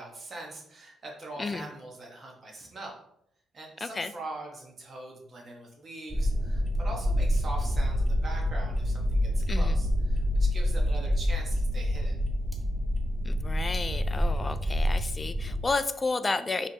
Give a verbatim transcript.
about sense that they're all Mhm. animals that hunt by smell. And some Okay. frogs and toads blend in with leaves, but also make soft sounds in the background if something gets Mhm. close, which gives them another chance to stay hidden. Right. Oh, okay. I see. Well, it's cool that they're